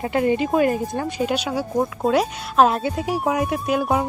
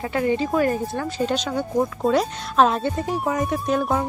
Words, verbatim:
ব্যাটারটা রেডি করে রেখেছিলাম সেটার সঙ্গে কোট করে আর আগে থেকেই কড়াইতে তেল গরম